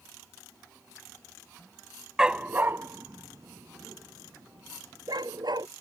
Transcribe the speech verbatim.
(no speech)